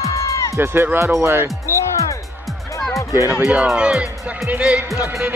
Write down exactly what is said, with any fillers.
Gets hit right away. Gain of a yard.